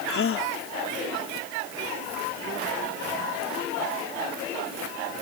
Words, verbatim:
(no speech)